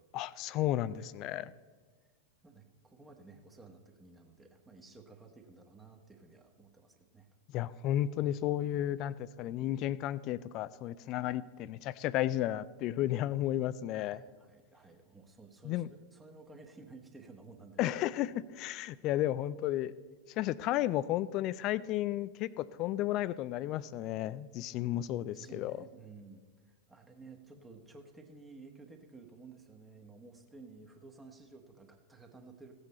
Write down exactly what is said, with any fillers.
あ、そうなんですね。まあね、ここまでね、お世話になった国なので、まあ、一生関わっていくんだろうなっていうふうには思ってますけどね。いや、本当にそういう、なんていうんですかね、人間関係とか、そういうつながりってめちゃくちゃ大事だなっていうふうには思いますね。はい、はい、もうそ、それ、それのおかげで今生きてるようなもんなんで。いや、でも本当に、しかしタイも本当に最近結構とんでもないことになりましたね。地震もそうですけど。うん、あれね、ちょっと長期的に影響出てくると思うんですよね。今もうすでに不動産市場とかガッタガタになってる